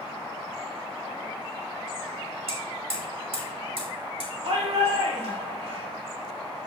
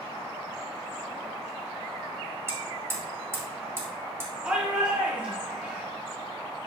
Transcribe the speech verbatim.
(no speech)